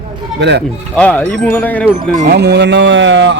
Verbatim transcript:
ആ ഈ മൂന്നെണ്ണം എങ്ങനെ കൊടുക്കുന്നത്? ആ മൂന്നെണ്ണം